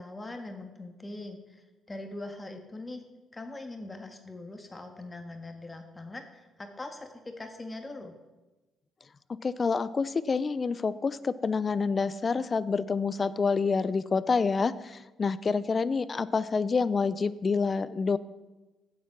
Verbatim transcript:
Lawan memang penting. Dari dua hal itu nih, kamu ingin bahas dulu soal penanganan di lapangan atau sertifikasinya dulu? Oke, kalau aku sih kayaknya ingin fokus ke penanganan dasar saat bertemu satwa liar di kota ya. Nah, kira-kira nih apa saja yang wajib